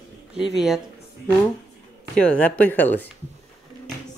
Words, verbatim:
Привет. Ну, что, запыхалась?